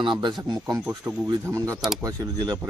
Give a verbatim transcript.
अभ्यासक मुक्काम पोस्ट गुगळी धामणगाव तालुका शिरूर जिल्हा